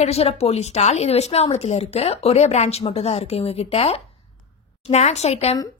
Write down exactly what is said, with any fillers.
எடிச்சோட police stall இது west மாம்பலத்தில் இருக்கு. ஒரே பிரான்ச் மட்டும் தான் இருக்கு இவங்க கிட்ட. Snacks item